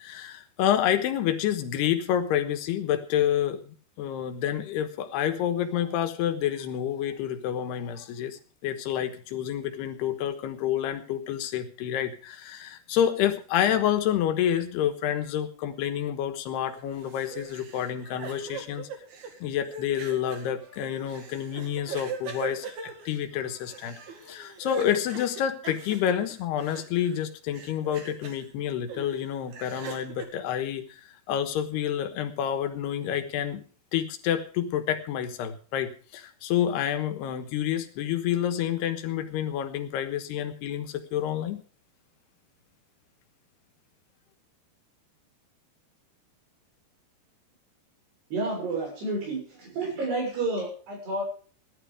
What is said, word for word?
Uh, I think which is great for privacy, but uh, uh, then if I forget my password, there is no way to recover my messages. It's like choosing between total control and total safety, right? So if I have also noticed uh, friends of complaining about smart home devices recording conversations, yet they love the uh, you know convenience of voice activated assistant. So it's just a tricky balance. Honestly, just thinking about it make me a little, you know, paranoid. But I also feel empowered knowing I can take step to protect myself. Right. So I am uh, curious. Do you feel the same tension between wanting privacy and feeling secure online? Yeah, bro, absolutely. like uh, I thought